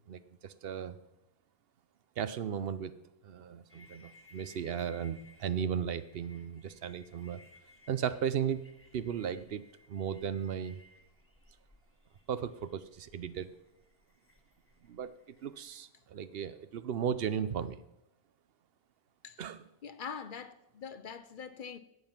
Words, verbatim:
like just a casual moment with uh, some kind of messy air and uneven lighting, just standing somewhere. And surprisingly, people liked it more than my perfect photos, which is edited. But it looks like uh, it looked more genuine for me. Yeah, ah, that the that's the thing.